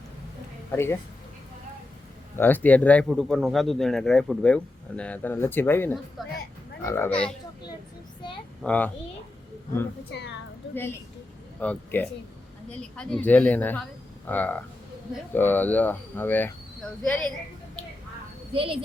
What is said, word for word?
ફરી છે હસ્તી dry fruit ઉપરનું ખાધું તો એને ડ્રાય ફ્રૂટ ભાવ્યું અને તને લચ્છી ભાવી ને હાલા ભાઈ હા ઓકે જેલી ને હા તો જો હવે